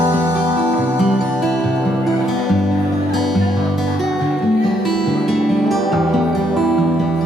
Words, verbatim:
(no speech)